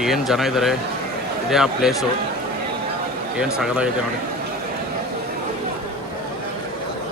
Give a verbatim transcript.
ಏನು ಜನ ಇದ್ದಾರೆ, ಇದೇ ಆ ಪ್ಲೇಸು. ಏನು ಸಗದಾಗಿದೆ ನೋಡಿ.